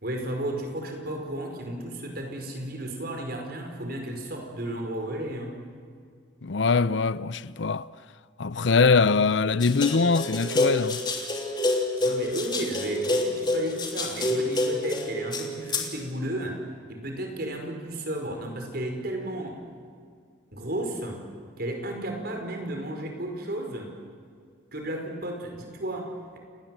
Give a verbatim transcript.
Ouais, enfin bon, tu crois que je suis pas au courant qu'ils vont tous se taper Sylvie le soir, les gardiens? Faut bien qu'elle sorte de l'endroit où elle est, hein. Ouais, ouais, bon, je sais pas. Après, euh, elle a des besoins, c'est naturel, hein. Non, mais oui, je vais, je, je dis pas du tout ça, mais je me dis peut-être qu'elle est un peu plus futée que bouleux, hein, et peut-être qu'elle est un peu plus sobre, non, parce qu'elle est tellement grosse qu'elle est incapable même de manger autre chose que de la compote. Dis-toi,